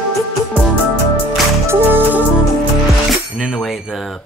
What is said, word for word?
And in a way, the